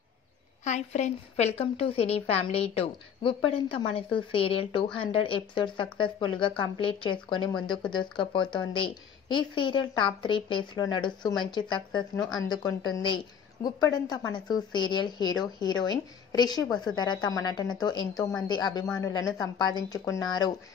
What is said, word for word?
Hi friends, welcome to cine family two. Guppedantha మనసు serial two hundred episode సక్సెస్ఫుల్గా complete చేసుకొని ముందుకు దూసుకుపోతోంది. ఈ సీరియల్ టాప్ త్రీ ప్లేస్లో నడుస్తూ మంచి సక్సెస్ను అందుకుంటుంది. గుప్పడంత మనసు serial hero heroine Rishi Vasudhara తమ నటనతో ఎంతో మంది అభిమానులను సంపాదించుకున్నారు.